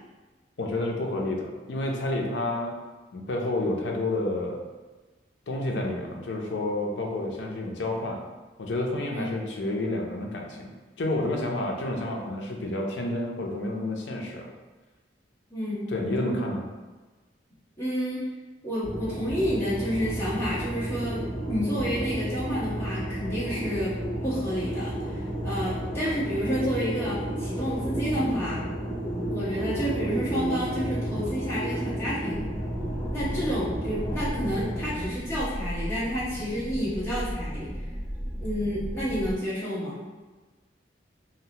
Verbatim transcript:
我觉得是不合理的，因为彩礼它背后有太多的东西在里面了，就是说包括像这种交换，我觉得婚姻还是取决于两个人的感情。就是我这个想法，这种想法可能是比较天真，或者说没有那么现实。嗯。对，你怎么看呢？嗯，我我同意你的就是想法，就是说你作为那个交换的话，肯定是不合理的。呃，但是比如说作为一个启动资金的话，我觉得就比如说双方就是投资一下这个小家庭，那这种比如那可能它只是叫彩礼，但是它其实意义不叫彩礼。嗯，那你能接受吗？